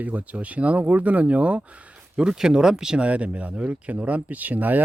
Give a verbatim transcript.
익었죠. 시나노 골드는요, 이렇게 노란빛이 나야 됩니다. 이렇게 노란빛이 나야